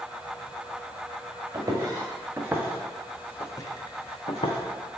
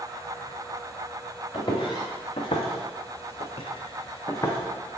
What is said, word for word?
(no speech)